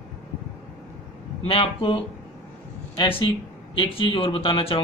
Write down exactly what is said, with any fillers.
मैं आपको ऐसी एक चीज़ और बताना चाहूँगा।